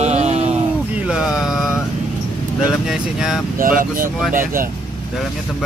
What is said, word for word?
Uh, gila. Dalamnya isinya dalamnya bagus semua nih. Dalamnya tembaga.